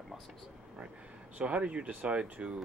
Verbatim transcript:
muscles, right? So how did you decide to